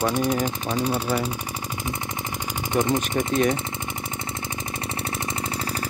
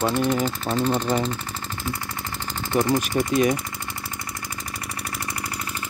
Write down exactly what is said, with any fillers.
पानी पानी मर रहा है। तरबूज खेती है।